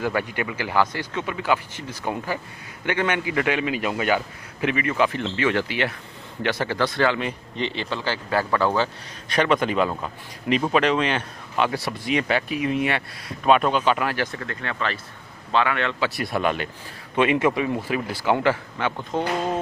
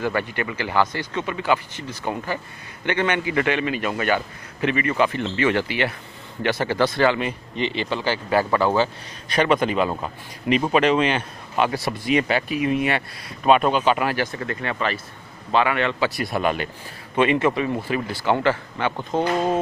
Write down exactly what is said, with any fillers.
Vegetable के लिहाज से इसके ऊपर भी काफ़ी अच्छी डिस्काउंट है, लेकिन मैं इनकी डिटेल में नहीं जाऊँगा यार, फिर वीडियो काफ़ी लंबी हो जाती है। जैसा कि दस रियाल में ये एप्पल का एक बैग पड़ा हुआ है शरबत अली वालों का, नींबू पड़े हुए हैं, आगे सब्जियाँ पैक की हुई हैं, टमाटरों का काटना है। जैसे कि देख लें प्राइस बारह रियाल पच्चीस हलाले, तो इनके ऊपर भी मुख्तलिफ डिस्काउंट है। मैं आपको थोड़ा